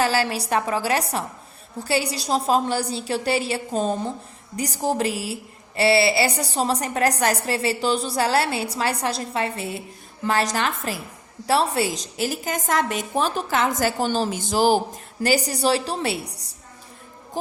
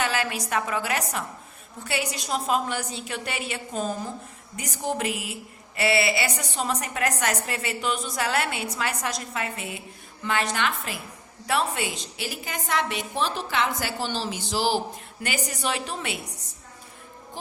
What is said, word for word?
elementos da progressão. Porque existe uma formulazinha que eu teria como descobrir é, essa soma sem precisar escrever todos os elementos, mas isso a gente vai ver mais na frente. Então, veja, ele quer saber quanto o Carlos economizou nesses oito meses.